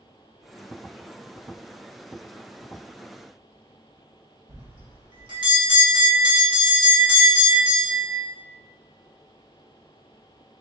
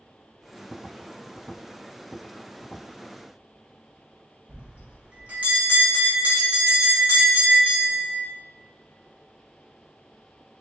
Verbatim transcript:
(no speech)